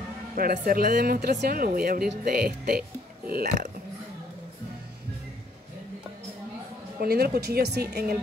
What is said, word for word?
Para hacer la demostración lo voy a abrir de este lado, poniendo el cuchillo así en el